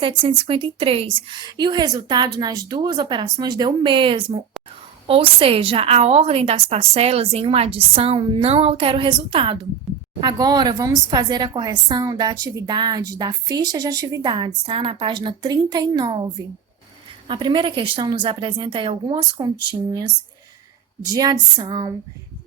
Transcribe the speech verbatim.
setecentos e cinquenta e três. E o resultado nas duas operações deu o mesmo. Ou seja, a ordem das parcelas em uma adição não altera o resultado. Agora, vamos fazer a correção da atividade, da ficha de atividades, tá? Na página trinta e nove. A primeira questão nos apresenta aí algumas continhas de adição